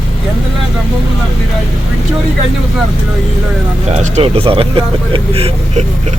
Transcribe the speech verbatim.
കഷ്ടമുണ്ട് സാറേ.